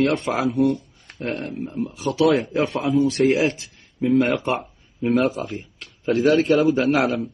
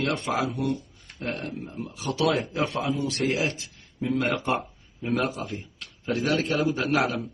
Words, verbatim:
يرفع عنه خطايا، يرفع عنه سيئات مما يقع مما يقع فيه. فلذلك لابد أن نعلم